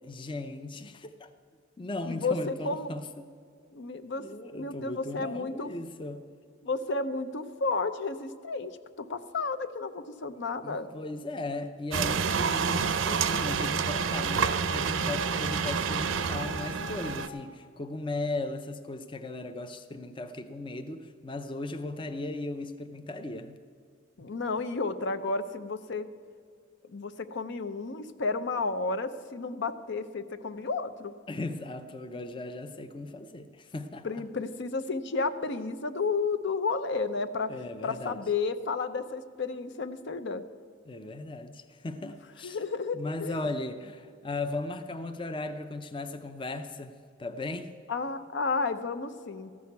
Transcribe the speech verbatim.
Gente, não, E então você, eu tô com... mal. me- você- Eu Meu tô Deus, muito você é mal com muito, isso. você é muito forte, resistente. Porque tô passada que não aconteceu nada. Pois é, e aí, mas ele pode estar, ele pode, ele pode experimentar mais coisas, assim, cogumelo, essas coisas que a galera gosta de experimentar, eu fiquei com medo, mas hoje eu voltaria e eu experimentaria. Não, e outra, agora se você você come um, espera uma hora, se não bater efeito, você come outro. Exato, agora já, já sei como fazer. Pre- Precisa sentir a brisa do, do rolê, né? Para É para verdade, saber falar dessa experiência em Amsterdã. é verdade. Mas olha, ah, vamos marcar um outro horário para continuar essa conversa, tá bem? Ah, ai, vamos sim.